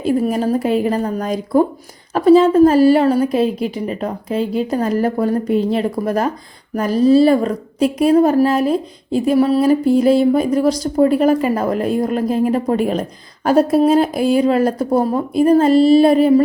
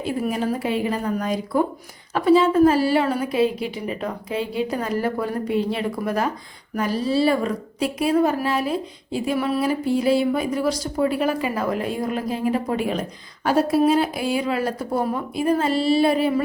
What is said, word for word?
ഇതിങ്ങനെ ഒന്ന് കഴുകണം നന്നായിരിക്കും. അപ്പോൾ ഞാനത് നല്ലോണം ഒന്ന് കഴുകിയിട്ടുണ്ട് കേട്ടോ. കഴുകിയിട്ട് നല്ല പോലെ ഒന്ന് പിഴിഞ്ഞെടുക്കുമ്പോൾ ഇതാ നല്ല വൃത്തിക്ക് എന്ന് പറഞ്ഞാൽ ഇത് നമ്മളിങ്ങനെ പീൽ ചെയ്യുമ്പോൾ ഇതിൽ കുറച്ച് പൊടികളൊക്കെ ഉണ്ടാവുമല്ലോ, ഈ ഉരുളൻകിഴങ്ങിൻ്റെ പൊടികൾ, അതൊക്കെ ഇങ്ങനെ ഈ ഒരു വെള്ളത്തിൽ പോകുമ്പം ഇത് നല്ലൊരു നമ്മൾ